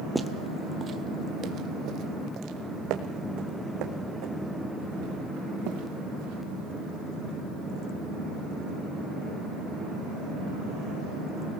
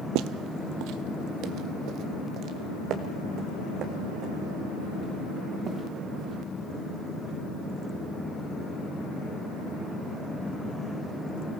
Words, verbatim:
(no speech)